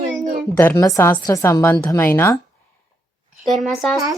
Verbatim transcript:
ధర్మశాస్త్ర సంబంధమైన ధర్మశాస్త్ర